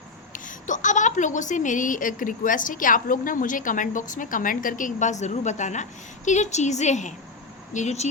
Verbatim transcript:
तो अब आप लोगों से मेरी एक रिक्वेस्ट है कि आप लोग ना मुझे कमेंट बॉक्स में कमेंट करके एक बात ज़रूर बताना कि जो चीज़ें हैं, ये जो चीज़